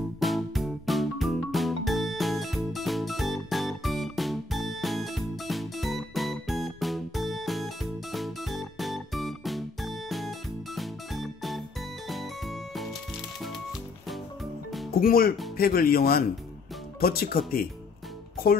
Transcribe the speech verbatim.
국물 팩을 이용한 더치커피 콜